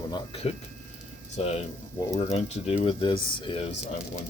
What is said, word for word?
will not cook. So what we're going to do with this is I'm going